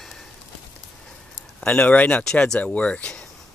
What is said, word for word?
I know right now Chad's at work.